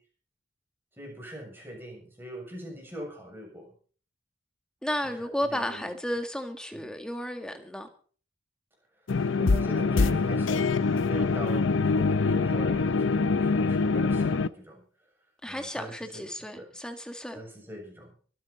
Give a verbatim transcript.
所以不是很确定，所以我之前的确有考虑过。那如果把孩子送去幼儿园呢？还小是几岁？三四岁？三四岁这种。